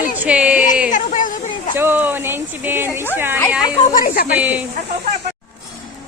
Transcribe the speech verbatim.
છે જો નેન્સી બેન વિશા અને આયુષ છે